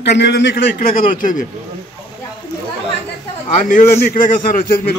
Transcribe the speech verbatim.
నీళ్ళని ఇక్కడ ఇక్కడే కదా వచ్చేది, ఆ నీళ్ళని ఇక్కడే కదా సార్ వచ్చేది. మీరు